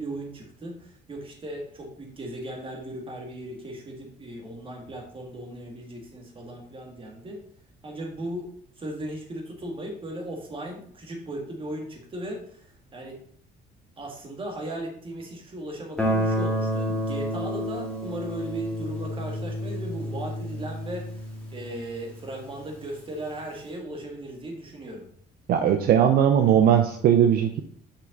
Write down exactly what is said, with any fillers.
bir oyun çıktı. Yok işte çok büyük gezegenler görüp her bir yeri keşfedip online platformda oynayabileceksiniz falan filan dendi. Ancak bu sözlerin hiçbiri tutulmayıp böyle offline küçük boyutlu bir oyun çıktı ve yani aslında hayal ettiğimiz hiçbir şey ulaşamadığımız bir şey olmuştu. G T A'da da umarım öyle bir durumla karşılaşmayız ve bu vaat edilen ve e, fragmanda gösterilen her şeye ulaşabiliriz diye düşünüyorum. Ya öte yandan ama No Man's Sky'da bir şekilde